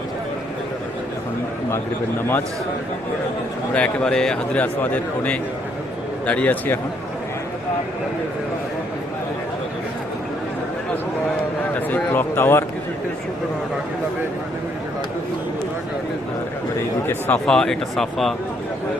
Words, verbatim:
এখন মাগরিবের নামাজ, আমরা একেবারে হাজরে আসওয়াদের কোণে দাঁড়িয়ে আছি এখন। সেই ক্লক টাওয়ার, এদিকে সাফা, এটা সাফা।